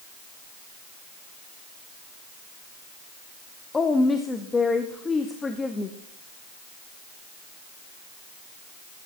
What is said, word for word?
Oh, Missus Barry, please forgive me.